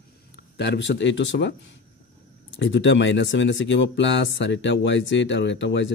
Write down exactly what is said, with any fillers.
তাৰ পিছত এইটো সবা এই দুটা মাইনাস মাইনাস কি হ'ব প্লাস চাৰিটা yz আৰু এটা yz